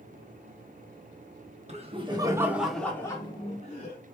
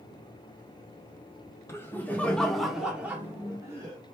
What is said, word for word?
(no speech)